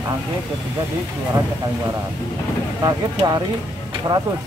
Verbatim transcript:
Angke ketiga di Kelurahan Tanjung Barat. Target sehari seratus.